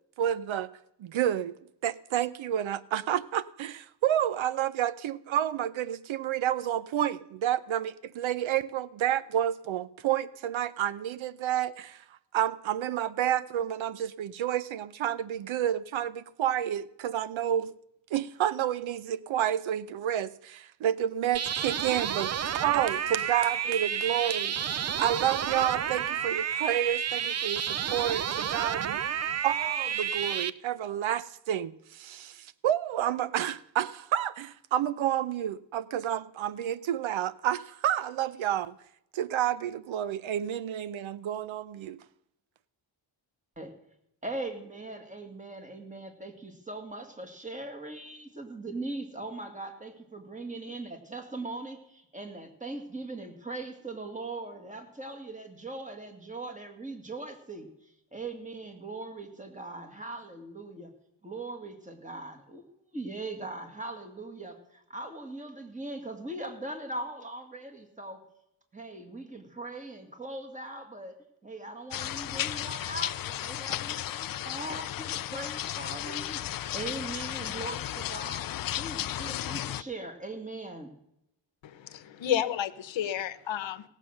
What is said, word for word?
for the good. Th- thank you. And I, woo, I love y'all. T- oh my goodness, T. Marie, that was on point. That I mean, if Lady April, that was on point tonight. I needed that. I'm, I'm in my bathroom and I'm just rejoicing. I'm trying to be good. I'm trying to be quiet because I know I know he needs it quiet so he can rest. Let the meds kick in. But oh, to God be the glory. I love y'all. Thank you for your prayers. Thank you for your support. To God be all the glory, everlasting. Woo, I'm a, I'm gonna go on mute because I'm I'm being too loud. I love y'all. To God be the glory. Amen and amen. I'm going on mute. Amen, amen, amen. Thank you so much for sharing, Sister Denise. Oh my God, thank you for bringing in that testimony and that thanksgiving and praise to the Lord. I'm telling you, that joy, that joy, that rejoicing. Amen. Glory to God. Hallelujah. Glory to God. Ooh, yeah, God. Hallelujah. I will yield again because we have done it all already. So, hey, we can pray and close out, but hey, I don't want to leave anyone out. If they have anything to add to the prayer party, amen. Glory to God. Please feel free to share. Amen. Yeah, I would like to share. Um,